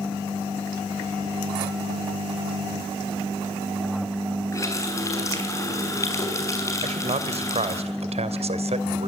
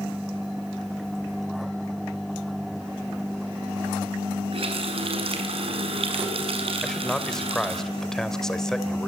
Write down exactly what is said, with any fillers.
I should not be surprised if the tasks I set you were